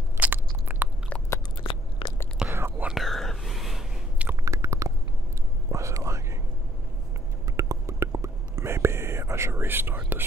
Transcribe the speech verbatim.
I wonder, what is it lagging? Maybe I should restart the